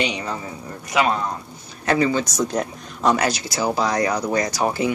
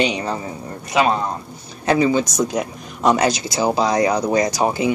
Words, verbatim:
Come on. I haven't even went to sleep yet, um, as you can tell by uh, the way I'm talking.